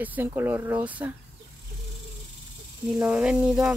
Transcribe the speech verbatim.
Es en color rosa. Y lo he venido a